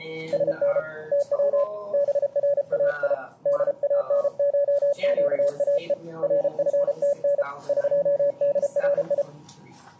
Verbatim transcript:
And our total for the month of January was eight million twenty-six thousand nine hundred eighty-seven point three.